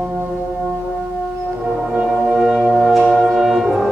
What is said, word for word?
(no speech)